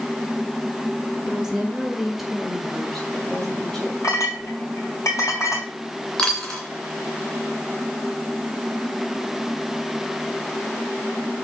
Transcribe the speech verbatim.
It was never really too many hours, but it wasn't much.